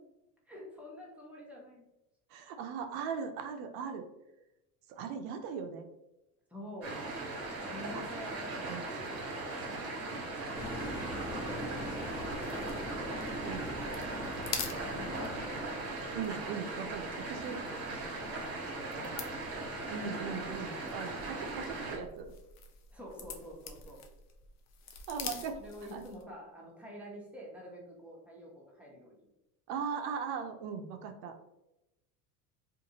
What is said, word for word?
そんなつもりじゃない。ああ、あるあるある。あれ嫌だよね。そう。うんうん、わかる。私、うんうんうん、あのカチカチってやつ。そうそうそうそうそう。あ、わかる。いつもさ、あの平らにしてなるべくこう太陽光が入るように。ああああ、うん、わかった。